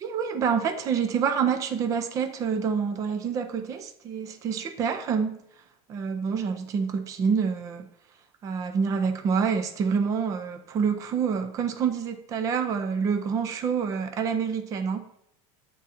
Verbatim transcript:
Oui, oui, bah, en fait, j'ai été voir un match de basket, heu, dans dans la ville d'à côté, c'était c'était super. Heu, bon, j'ai invité une copine, heu, à venir avec moi et c'était vraiment, heu, pour le coup, heu, comme ce qu'on disait tout à l'heure, heu, le grand show, heu, à l'américaine, hein.